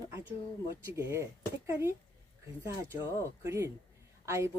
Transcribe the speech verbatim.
아주 멋지게 색깔이 근사하죠. 그린 아이보